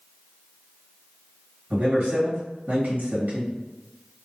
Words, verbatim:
November seventh, nineteen seventeen.